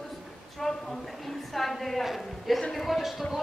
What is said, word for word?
Inside the element. Если ты хочешь, чтобы